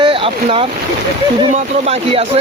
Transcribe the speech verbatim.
আপনার শুধুমাত্র বাকি আছে